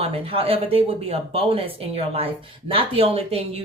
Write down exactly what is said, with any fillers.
However, they will be a bonus in your life, not the only thing you